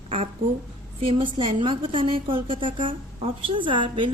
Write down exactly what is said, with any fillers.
आपको famous landmark बताना है कोलकाता का। Options are